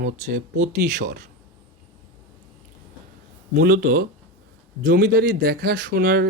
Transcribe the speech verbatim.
হচ্ছে প্রতিশর। মূলত জমিদারি দেখাশোনার